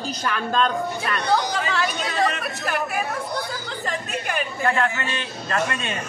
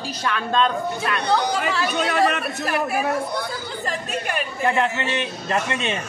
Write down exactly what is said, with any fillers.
शानदार जासमीन जी जासमीन जी